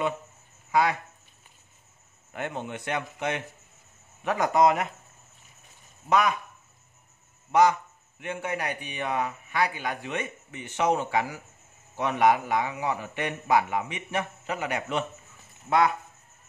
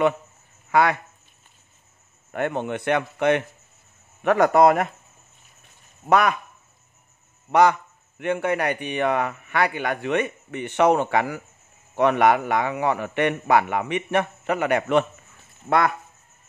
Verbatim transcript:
luôn. Hai. Đấy, mọi người xem cây rất là to nhá. Ba. Ba. Riêng cây này thì uh, hai cái lá dưới bị sâu nó cắn, còn lá lá ngọn ở trên bản lá mít nhá, rất là đẹp luôn. Ba.